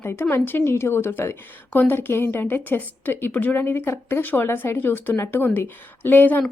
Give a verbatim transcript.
అయితే మంచిగా నీట్గా కుదురుతుంది. కొందరికి ఏంటంటే చెస్ట్ ఇప్పుడు చూడండి ఇది కరెక్ట్గా షోల్డర్ సైడ్ చూస్తున్నట్టుగా ఉంది, లేదనుకో